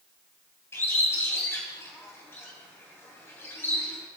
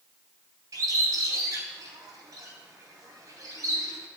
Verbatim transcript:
(no speech)